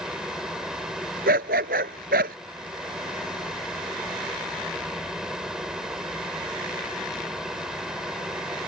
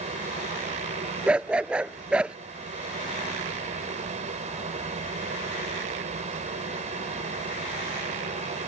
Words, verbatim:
(no speech)